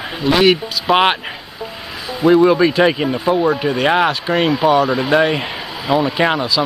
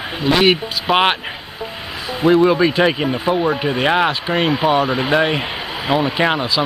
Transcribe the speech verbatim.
lead spot. We will be taking the Ford to the ice cream parlor today on account of some